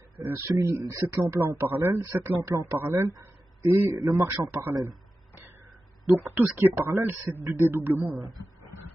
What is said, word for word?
euh, celui, cette lampe-là en parallèle, cette lampe-là en parallèle, et le marche en parallèle. Donc tout ce qui est parallèle, c'est du dédoublement. Hein.